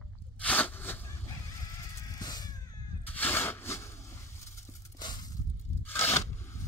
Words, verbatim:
(no speech)